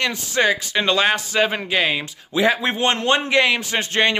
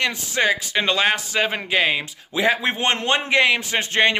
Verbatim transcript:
and six in the last seven games. We ha we've won one game since January